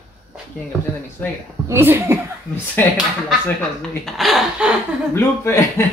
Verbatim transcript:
¿Quieren que presente mi suegra? Mi suegra. Mi suegra, la suegra suya. Blooper.